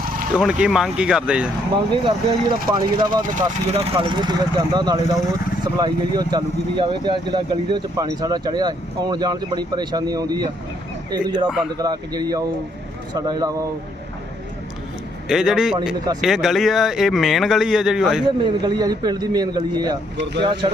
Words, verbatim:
ਤੇ ਹੁਣ ਕੀ ਮੰਗ ਕੀ ਕਰਦੇ ਜੀ? ਮੰਗ ਇਹ ਕਰਦੇ ਆ ਜੀ ਜਿਹੜਾ ਪਾਣੀ ਜਿਹੜਾ ਵਾ ਨਿਕਾਸੀ ਜਿਹੜਾ ਖਾਲੇ ਦੇ ਵਿੱਚ ਜਾਂਦਾ ਨਾਲੇ ਦਾ ਉਹ ਸਪਲਾਈ ਜਿਹੜੀ ਉਹ ਚਾਲੂ ਕੀਤੀ ਜਾਵੇ ਤੇ ਜਿਹੜਾ ਗਲੀ ਦੇ ਵਿੱਚ ਪਾਣੀ ਸਾਡਾ ਚੜਿਆ ਆਉਣ ਜਾਣ 'ਚ ਬੜੀ ਪਰੇਸ਼ਾਨੀ ਆਉਂਦੀ ਆ ਇਹਨੂੰ ਜਿਹੜਾ ਬੰਦ ਕਰਾ ਕੇ ਜਿਹੜੀ ਆ ਉਹ ਸਾਡਾ ਜਿਹੜਾ ਵਾ ਉਹ ਇਹ ਜਿਹੜੀ ਇਹ ਗਲੀ ਆ ਇਹ ਮੇਨ ਗਲੀ ਆ ਜਿਹੜੀ ਇਹ ਮੇਨ ਗਲੀ ਆ ਜੀ ਪਿੰਡ ਦੀ ਮੇਨ ਗਲੀ ਇਹ ਆ।